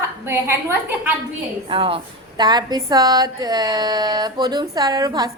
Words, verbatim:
Hand wash দিয়ে হাত ধুয়ে। অঁ তাৰপিছত পদুম ছাৰ আৰু ভাস্কৰ